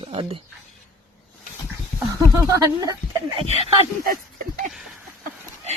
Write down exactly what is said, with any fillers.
అది అన్నస్తున్నాయి అన్నస్తున్నాయి